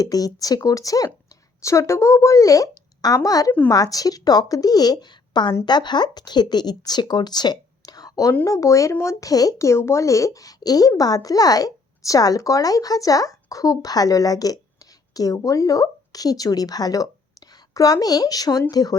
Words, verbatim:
খেতে ইচ্ছে করছে? ছোট বউ বললে, আমার মাছের টক দিয়ে পান্তা ভাত খেতে ইচ্ছে করছে। অন্য বউয়ের মধ্যে কেউ বলে, এই বাদলায় চাল কড়াই ভাজা খুব ভালো লাগে। কেউ বলল, খিচুড়ি ভালো। ক্রমে সন্ধে হলো।